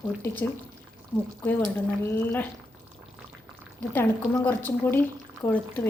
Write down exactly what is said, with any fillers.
പൊട്ടിച്ച് മുക്കുകയോ വേണ്ട. നല്ല ഇത് തണുക്കുമ്പം കുറച്ചും കൂടി കൊഴുത്ത്